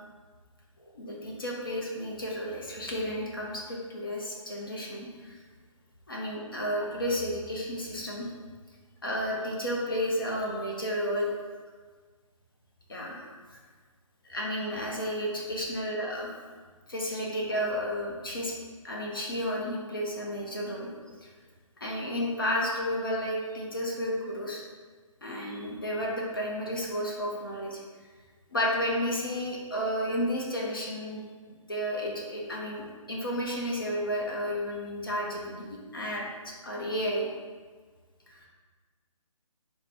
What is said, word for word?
The teacher plays major role, especially when it comes to today's generation. I mean, uh, today's education system. Uh, teacher plays a major role. Yeah, I mean, as a educational uh, facilitator, uh, she's. I mean, she or he plays a major role. And in past, we were like teachers were gurus, and they were the primary source of knowledge. But when we see uh, in this generation, the edu- I mean, information is everywhere, uh, even in ChatGPT, apps, or A I.